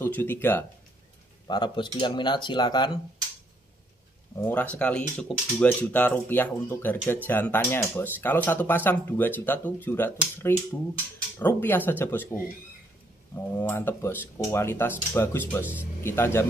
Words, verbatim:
tujuh tiga. Para bosku yang minat silakan. Murah sekali, cukup dua juta rupiah untuk harga jantannya bos. Kalau satu pasang dua juta tujuh ratus ribu rupiah saja bosku. Mantap bos, kualitas bagus bos, kita jamin.